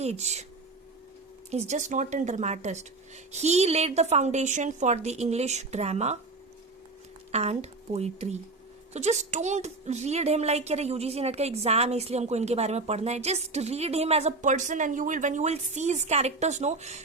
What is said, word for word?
age. He's just not a dramatist. He laid the foundation for the English drama and poetry. So just don't read him like यार U G C net का exam है इसलिए हमको इनके बारे में पढ़ना है. Just read him as a person and you will, when you will see his characters, no,